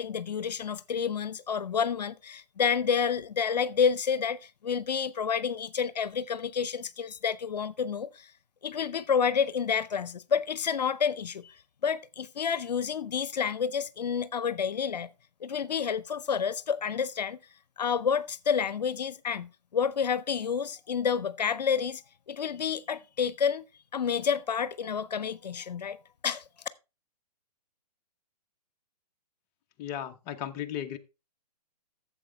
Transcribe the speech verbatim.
in the duration of three months or one month, then they'll they're like they'll say that we'll be providing each and every communication skills that you want to know. It will be provided in their classes, but it's a, not an issue. But if we are using these languages in our daily life, it will be helpful for us to understand uh, what the language is and what we have to use in the vocabularies. It will be a, taken a major part in our communication, right? Yeah, I completely agree.